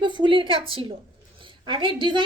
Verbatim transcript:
একটু ফুলের কাজ ছিল। আগে ডিজাইন